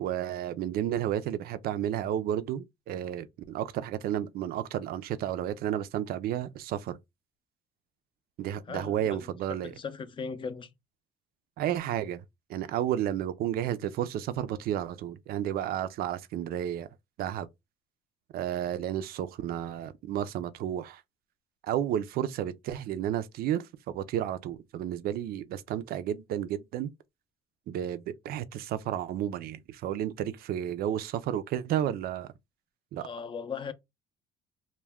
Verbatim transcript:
ومن ضمن الهوايات اللي بحب اعملها قوي برضو، آه، من اكتر حاجات اللي انا من اكتر الانشطه او الهوايات اللي انا بستمتع بيها السفر. دي ده حلو. هوايه مفضله بتحب ليا. تسافر فين كده؟ اي حاجه يعني، اول لما بكون جاهز لفرصه السفر بطير على طول. يعني دي بقى اطلع على اسكندريه، دهب، آه العين السخنه، مرسى مطروح. اول فرصه بتتيح لي ان انا اطير فبطير على طول. فبالنسبه لي بستمتع جدا جدا ب- ب- بحته السفر عموما يعني. فقول لي انت ليك في جو السفر وكده ولا لا؟ آه والله